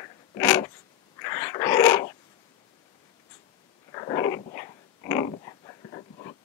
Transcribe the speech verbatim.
(no speech)